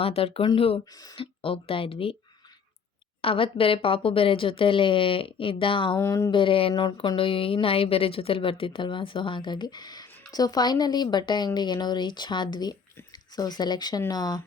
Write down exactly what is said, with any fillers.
ಮಾತಾಡ್ಕೊಂಡು ಹೋಗ್ತಾ ಇದ್ವಿ. ಅವತ್ತು ಬೇರೆ ಪಾಪು ಬೇರೆ ಜೊತೆಲೇ ಇದ್ದ, ಅವನು ಬೇರೆ ನೋಡಿಕೊಂಡು ಈ ನಾಯಿ ಬೇರೆ ಜೊತೇಲಿ ಬರ್ತಿತ್ತಲ್ವ. ಸೊ ಹಾಗಾಗಿ ಸೊ ಫೈನಲಿ ಬಟ್ಟೆ ಅಂಗಡಿಗೆ ಏನೋ ರೀಚ್ ಆದ್ವಿ. So selection